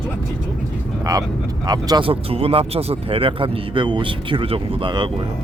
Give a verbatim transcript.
좁지 좁지. 앞 앞좌석 두 분 합쳐서 대략 한 이백오십 킬로미터 정도 나가고요.